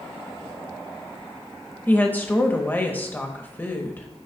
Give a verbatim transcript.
He had stored away a stock of food.